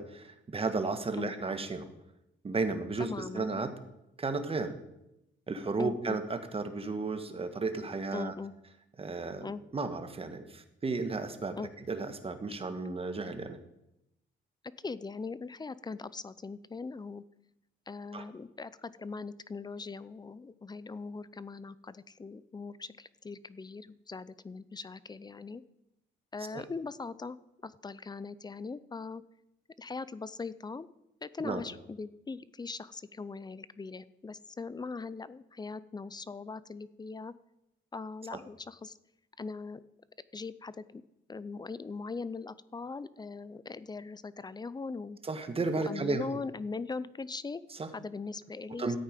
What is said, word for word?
بهذا العصر اللي إحنا عايشينه، بينما بجوز تمامًا. بالزمانات كانت غير، إمم، الحروب إمم، كانت أكتر بجوز، آآ طريقة إمم، الحياة، إمم، آآ إمم، ما بعرف يعني في إلها أسباب، إمم. أكيد إلها أسباب مش عن جهل يعني. أكيد يعني الحياة كانت أبسط يمكن أو آآ باعتقاد كمان التكنولوجيا و وهاي الأمور كمان عقّدت الأمور بشكل كتير كبير وزادت من المشاكل يعني. آآ صح، البساطة أفضل كانت يعني، فالحياة البسيطة بتنعاش نعم، ب في في شخص يكوّن عيلة كبيرة، بس مع هلأ حياتنا والصعوبات اللي فيها، فلأ صح، الشخص أنا أجيب عدد مُعي معيّن من الأطفال آآ أقدر أسيطر عليهم و صح، ديري بالِك عليهم، وأأمّنهم، أأمّن لهم كل شي، صح، هذا بالنسبة إلي وتم